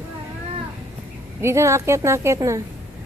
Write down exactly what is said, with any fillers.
Dito na, akyat na, akyat na.